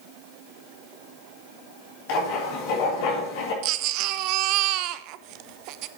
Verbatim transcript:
(no speech)